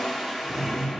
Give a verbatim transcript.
(no speech)